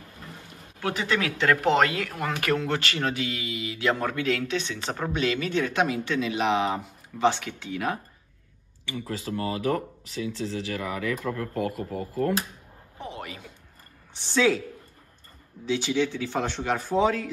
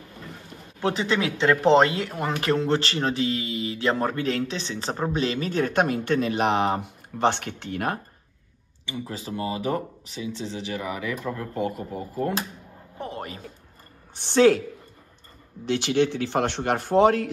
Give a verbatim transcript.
Potete mettere poi anche un goccino di, di ammorbidente senza problemi direttamente nella vaschettina, in questo modo, senza esagerare, proprio poco poco. Poi, se decidete di farlo asciugare fuori,